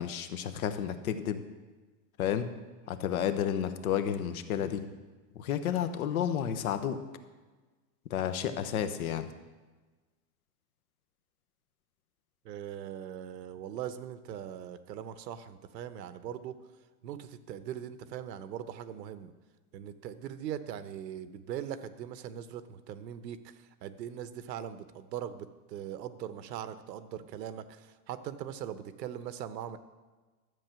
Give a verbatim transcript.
مش مش هتخاف انك تكذب، فاهم؟ هتبقى قادر انك تواجه المشكلة دي، وكده كده هتقول لهم وهيساعدوك. ده شيء اساسي يعني. آه والله يا زميلي، انت كلامك صح. انت فاهم يعني برضو نقطة التقدير دي، انت فاهم يعني برضو حاجة مهمة. لان التقدير ديت يعني بتبين لك قد ايه مثلا الناس دولت مهتمين بيك، قد ايه الناس دي فعلا بتقدرك، بتقدر مشاعرك، تقدر كلامك. حتى انت مثلا لو بتتكلم مثلا معاهم